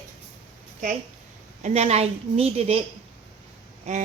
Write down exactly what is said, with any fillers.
Okay, and then I kneaded it